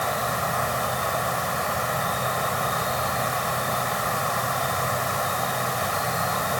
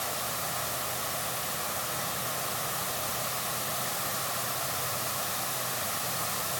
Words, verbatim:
(no speech)